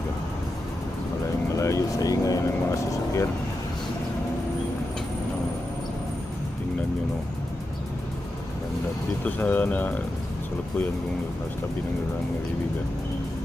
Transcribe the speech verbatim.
Malayong malayo sa ingay ng mga sasakyan. Uh, tingnan nyo, no. And dito sa na salukuyan kong tabi ng mga kaibigan.